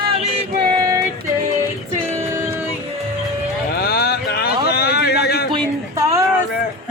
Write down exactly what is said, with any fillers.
Happy birthday to you! Ah, taas na! Lagi kwintas!